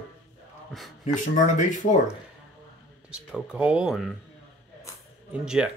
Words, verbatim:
New Smyrna Beach, Florida. Just poke a hole and inject.